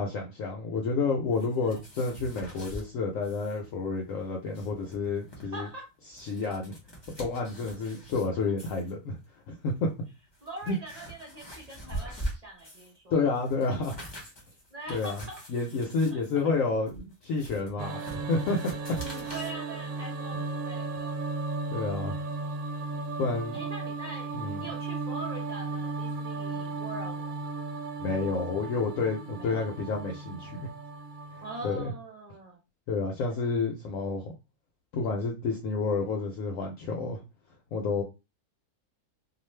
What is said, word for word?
想象，我觉得我如果真的去美国，就适合待在佛罗里达那边，或者是就是西岸、东岸，真的是对我来说有点太冷了。佛罗里达那边的天气跟台湾很像哎，听说。对啊，对啊，对啊，也也是也是会有气旋嘛。对啊，台风。对啊，不然。哎，那你在你有去佛罗里达的 Disney World？ 没有，因为我对我对那个比较没兴趣。对，对啊，像是什么，不管是 Disney World 或者是环球，我都